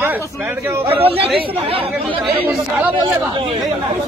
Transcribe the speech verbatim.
बैठ गया